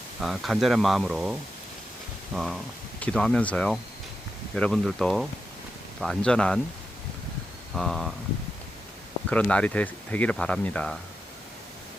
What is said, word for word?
간절한 마음으로 어, 기도하면서요, 여러분들도 또 안전한 어, 그런 날이 되, 되기를 바랍니다.